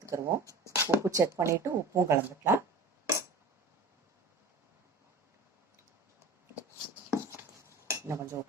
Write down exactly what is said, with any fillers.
எடுத்துக்கிடுவோம். உப்பு செக் பண்ணிவிட்டு உப்பும் கலந்துக்கலாம். இன்னும் கொஞ்சம்